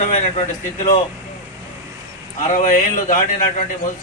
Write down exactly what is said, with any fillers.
స్థితిలో అరవై ఏళ్ళు దాటినటువంటి